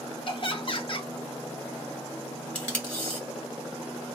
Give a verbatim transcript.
(no speech)